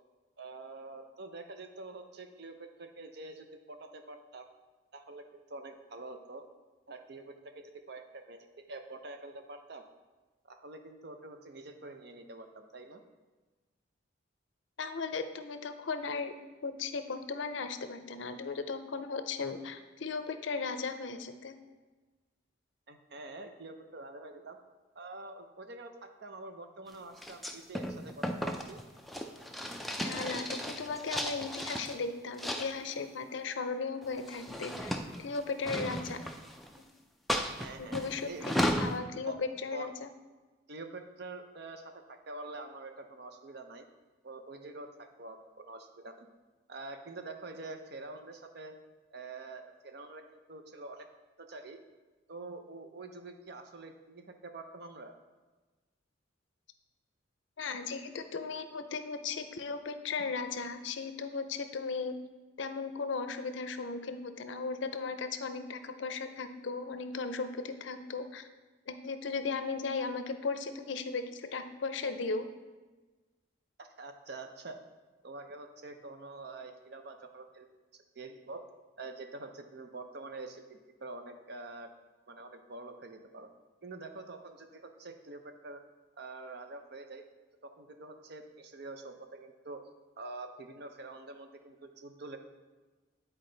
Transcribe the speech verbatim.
আহ তো দেখা যেত হচ্ছে ক্লিওপেট্রাকে যে যদি পটাতে পারতাম তাহলে কিন্তু অনেক ভালো হতো। আর ক্লিওপেট্রাকে যদি কয়েকটা ম্যাজিক দেখে পটায় ফেলতে পারতাম তাহলে কিন্তু ওকে হচ্ছে নিজের করে নিয়ে নিতে পারতাম, তাই না? তাহলে তুমি তখন আর হচ্ছে বর্তমানে আসতে পারতে না, তুমি তো তখন হচ্ছে ক্লিওপেট্রার রাজা হয়ে যেতে। হ্যাঁ, ক্লিওপেট্রা রাজা হয়ে যেতাম। আহ ওই জায়গায় থাকতাম, আবার বর্তমানেও আসতাম, দুইটাই একসাথে করতাম আর কি। না না, তখন তোমাকে আমরা ইতিহাসে দেখতাম, ইতিহাসের পাতায় স্মরণীয় হয়ে থাকতে ক্লিওপেট্রার রাজা, হ্যাঁ হ্যাঁ, ভবিষ্যৎ এই থেকে ভাবা ক্লিওপেট্রার রাজা। ক্লিওপেট্রার আহ, সাথে থাকতে পারলে আমার এটা কোনো অসুবিধা নাই। ও- ওই জায়গাও থাকবো আমি, কোনো অসুবিধা নেই। আহ, কিন্তু দেখো এই যে ফেরাউনদের সাথে, আহ, ফেরাউনরা কিন্তু ছিল অনেক অত্যাচারী। তো ও- ওই যুগে কি আসলে টিকে থাকতে পারতাম আমরা? না, যেহেতু তুমি হতে হচ্ছে ক্লিওপেট্রার রাজা, সেহেতু হচ্ছে তুমি তেমন কোনো অসুবিধার সম্মুখীন হতে না, উল্টা তোমার কাছে অনেক টাকা পয়সা থাকতো, অনেক ধন সম্পত্তি থাকতো। দেখা যেত যদি আমি যাই আমাকে পরিচিত হিসেবে কিছু টাকা পয়সা দিও। আচ্ছা আচ্ছা, তোমাকে হচ্ছে কোনো আহ, হীরা বা জহরতের হচ্ছে দিয়ে দিব, আহ, যেটা হচ্ছে তুমি বর্তমানে এসে বিক্রি করে অনেক আহ, মানে অনেক বড় লোক হয়ে যেতে পারো। কিন্তু দেখো তখন যদি হচ্ছে ক্লিওপেট্রার আহ, রাজা হয়ে যায়, তো তখন কিন্তু হচ্ছে মিশরীয় সভ্যতা কিন্তু আহ বিভিন্ন ফেরাউনদের মধ্যে কিন্তু যুদ্ধ লেগে যেত।